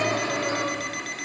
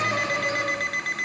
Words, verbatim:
(no speech)